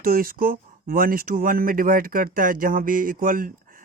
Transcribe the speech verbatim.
तो इसको वन इस टू वन में डिवाइड करता है, जहाँ भी इक्वल